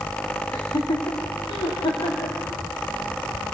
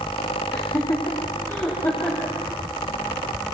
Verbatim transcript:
(no speech)